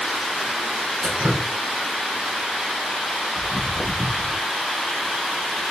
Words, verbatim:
(no speech)